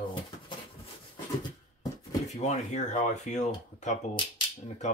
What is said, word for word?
So if you want to hear how I feel a couple in a couple